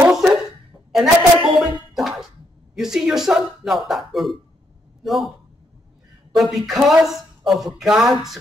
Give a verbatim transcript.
Joseph, and at that moment, died. You see your son? Now die. No. But because of God's